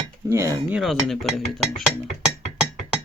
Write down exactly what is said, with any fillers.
Ні, ні разу не перегріта машина.